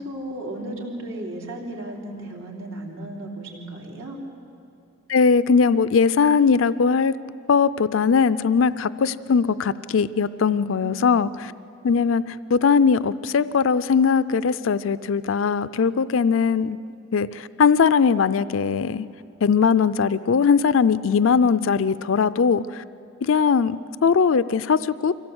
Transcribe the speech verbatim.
또 어느 정도의 예산이라는 대화는 안 나눠 보신 거예요? 네. 그냥 뭐 예산이라고 할 것보다는 정말 갖고 싶은 거 갖기였던 거여서 왜냐면 부담이 없을 거라고 생각을 했어요 저희 둘 다. 결국에는 그 한 사람이 만약에 백만 원짜리고 한 사람이 이만 원짜리더라도 그냥 서로 이렇게 사 주고